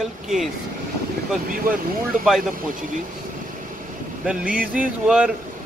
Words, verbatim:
case because we were ruled by the Portuguese. The leases were